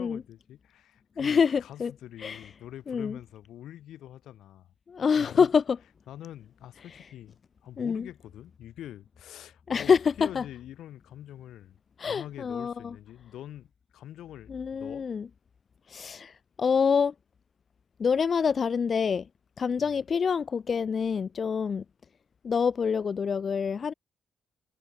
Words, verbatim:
뭐라고 해야 되지? 그 가수들이 노래 부르면서 뭐 울기도 하잖아. 나는 아 솔직히 아, 모르겠거든. 이게 어떻게 해야지 이런 감정을 음악에 넣을 수 어, 있는지. 넌 감정을 넣어? 음, 어, 노래마다 다른데, 감정이 필요한 곡에는 좀 넣어보려고 노력을